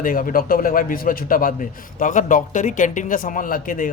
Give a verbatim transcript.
देगा, फिर डॉक्टर बोलेगा भाई बीस रुपये छुट्टा बाद में। तो अगर डॉक्टर ही कैंटीन का सामान ला के देगा